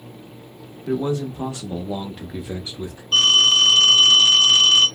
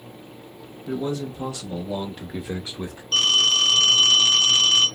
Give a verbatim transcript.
It was impossible long to be vexed with.